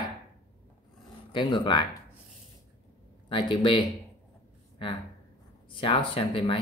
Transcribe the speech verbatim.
cái ngược lại, đây chữ B à, sáu xăng ti mét.